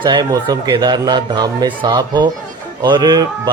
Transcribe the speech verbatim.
चाहे मौसम केदारनाथ धाम में साफ हो और